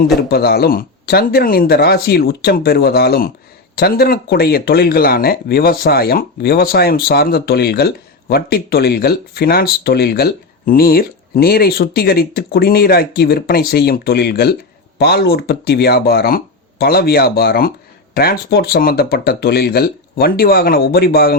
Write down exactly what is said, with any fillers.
இருப்பதாலும் சந்திரன் இந்த ராசியில் உச்சம் பெறுவதாலும் சந்திரனுக்குடைய தொழில்களான விவசாயம், விவசாயம் சார்ந்த தொழில்கள், வட்டி தொழில்கள், ஃபினான்ஸ் தொழில்கள், நீர், நீரை சுத்திகரித்து குடிநீராக்கி விற்பனை செய்யும் தொழில்கள், பால் உற்பத்தி வியாபாரம், பல வியாபாரம், டிரான்ஸ்போர்ட் சம்பந்தப்பட்ட தொழில்கள், வண்டி வாகன உபரி பாகங்கள்